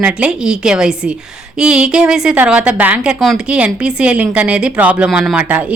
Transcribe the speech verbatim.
అట్లే ఈకేవైసీ ఈ ఈకేవైసీ తర్వాత బ్యాంక్ అకౌంట్కి ఎన్పిసిఐ లింక్ అనేది ప్రాబ్లం అనమాట.